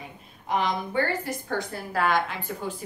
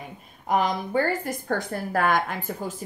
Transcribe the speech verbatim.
Um, where is this person that I'm supposed to